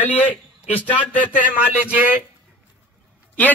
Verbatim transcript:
चलिए स्टार्ट देते हैं। मान लीजिए ये